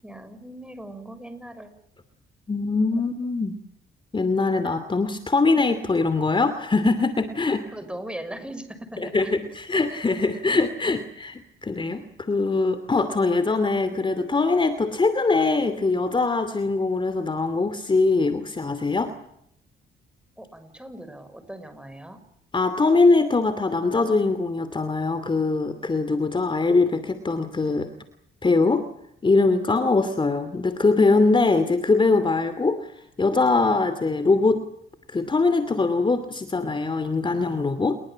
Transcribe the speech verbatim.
그냥 흥미로운 거 옛날에. 음, 옛날에 나왔던 혹시 터미네이터 이런 거요? 그거 너무 옛날이잖아. 그래요? 그, 어, 저 예전에 그래도 터미네이터 최근에 그 여자 주인공으로 해서 나온 거 혹시, 혹시 아세요? 어, 아니, 처음 들어요. 어떤 영화예요? 아, 터미네이터가 다 남자 주인공이었잖아요. 그, 그 누구죠? 아일비 백 했던 그 배우? 이름이 까먹었어요. 근데 그 배우인데, 이제 그 배우 말고, 여자 이제 로봇, 그 터미네이터가 로봇이잖아요. 인간형 로봇?